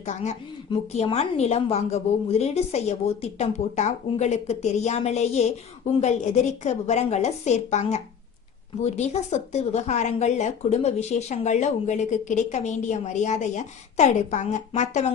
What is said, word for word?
இருக்காங்க. முக்கியமான நிலம் வாங்கவோ முதலீடு செய்யவோ திட்டம் போட்டா உங்களுக்கு தெரியாமலேயே உங்கள் எதிரிக்கு விவரங்களை சேர்ப்பாங்க. பூர்வீக சொத்து விவகாரங்கள்ல குடும்ப விசேஷங்கள்ல உங்களுக்கு கிடைக்க வேண்டிய மரியாதைய தடுப்பாங்க. மற்றவங்க